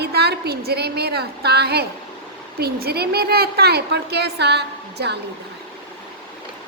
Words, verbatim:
जालीदार पिंजरे में रहता है। पिंजरे में रहता है पर कैसा? जालीदार।